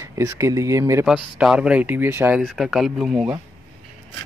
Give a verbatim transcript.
इसके लिए मेरे पास स्टार वैरायटी भी है, शायद इसका कल ब्लूम होगा।